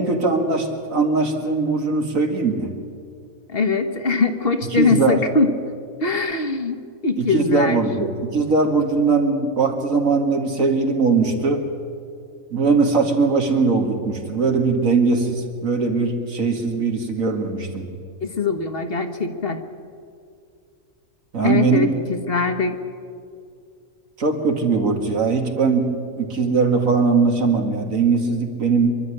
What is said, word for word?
Kötü anlaş, anlaştığım burcunu söyleyeyim mi? Evet. Koç deme İkizler. sakın. İkizler İkizler. burcu. İkizler burcundan baktığı zamanında bir sevgilim olmuştu. Böyle saçma başını doldurmuştu. Böyle bir dengesiz, böyle bir şeysiz birisi görmemiştim. Dengesiz oluyorlar gerçekten. Yani evet evet ikizlerde. Çok kötü bir burç ya. Hiç ben ikizlerle falan anlaşamam ya. Dengesizlik benim